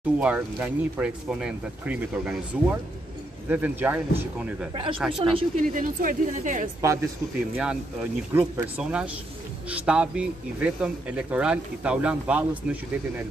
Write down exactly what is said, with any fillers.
tuar nga një për eksponentët krimit organizuar dhe vendngjarjen e shikoni vetë. Pra është personi që ju keni denoncuar ditën e terës? Pa diskutim, janë një grup personash, shtabi i vetëm elektoral i Taulan Ballës në qytetin e